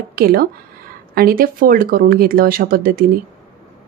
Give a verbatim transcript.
केलं आणि ते फोल्ड करून घेतलं अशा पद्धतीने.